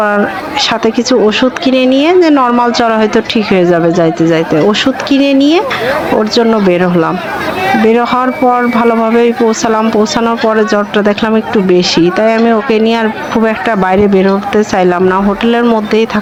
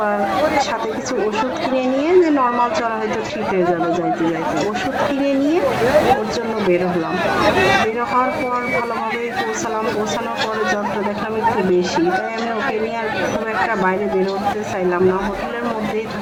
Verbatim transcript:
আর সাথে কিছু ওষুধ কিনে নিয়ে, যে নর্মাল জ্বর হয়তো ঠিক হয়ে যাবে যাইতে যাইতে, ওষুধ কিনে নিয়ে ওর জন্য বের হলাম। বের হওয়ার পর ভালোভাবেই পৌঁছালাম। পৌঁছানোর পরে জ্বরটা দেখলাম একটু বেশি, তাই আমি ওকে নিয়ে আর খুব একটা বাইরে বের হতে চাইলাম না, হোটেলের মধ্যেই